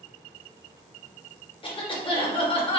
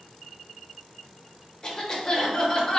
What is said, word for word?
(no speech)